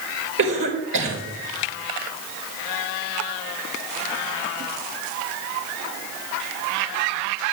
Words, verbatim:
(no speech)